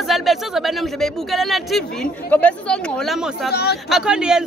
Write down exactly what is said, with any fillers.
Abazali bethu sobe nomdle beyibukela na T V ngoba sizongcola mosa akho